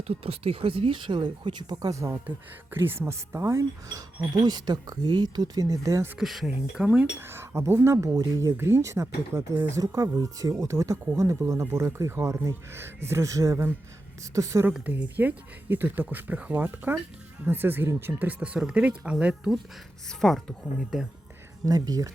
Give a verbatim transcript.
Тут просто їх розвішали, хочу показати. Christmas Time, або ось такий, тут він іде з кишеньками, або в наборі є Грінч, наприклад, з рукавицею. От ось такого не було набору, який гарний, з рожевим. сто сорок дев'ять, і тут також прихватка, ну це з Грінчем, триста сорок дев'ять, але тут з фартухом іде набір.